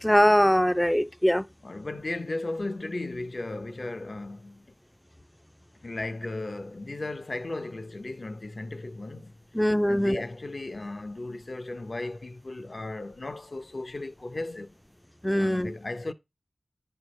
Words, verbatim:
Ah, right. Yeah. Or, but there there's also studies which uh, which are uh, like uh, these are psychological studies, not the scientific ones, and they Mm-hmm. actually uh, do research on why people are not so socially cohesive, uh, like Mm. isolation